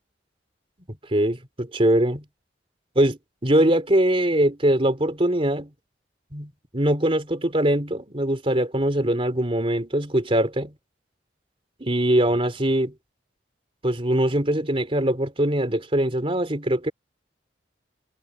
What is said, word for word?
Ok, súper chévere. Pues yo diría que te des la oportunidad. No conozco tu talento, me gustaría conocerlo en algún momento, escucharte. Y aún así, pues uno siempre se tiene que dar la oportunidad de experiencias nuevas y creo que